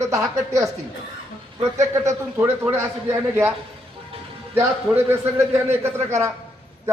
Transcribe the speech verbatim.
दहा कट्टे असतील, प्रत्येक कट्ट्यातून थोडे थोडे असे बियाणे घ्या, त्या थोडे सगळे बियाणे एकत्र करा.